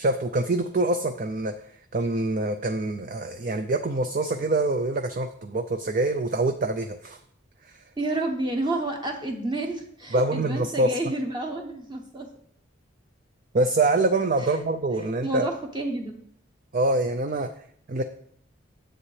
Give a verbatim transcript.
اكتشفت. وكان في دكتور اصلا كان كان كان يعني بياكل مصاصه كده ويقول لك عشان انا كنت ببطل سجاير واتعودت عليها يا رب، يعني هو وقف ادمان. بقى مدمن ادمان مصاصه. سجاير بقى هو المصاص. بس اقل بقى من الاضرار برضه ان انت. الموضوع فكاهي ده. اه يعني انا